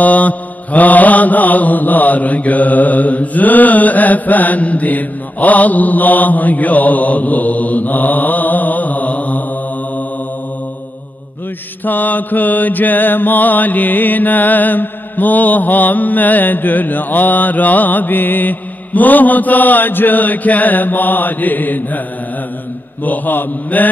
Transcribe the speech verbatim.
Kanallar gözü efendim Allah yoluna. Müştak-ı cemaline Muhammedül Arabi, muhtacı kemaline Muhammed